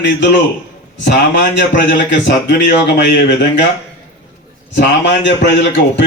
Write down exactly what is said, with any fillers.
నిధులు సామాన్య ప్రజలకు సద్వినియోగం అయ్యే విధంగా సామాన్య ప్రజలకు ఉపయోగ